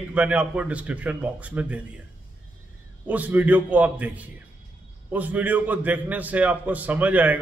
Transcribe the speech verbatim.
मैंने आपको description box में दे दिया, उस वीडियो को आप देखिए। उस वीडियो को देखने से आपको समझ आएगा